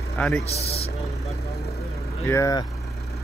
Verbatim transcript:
and it's yeah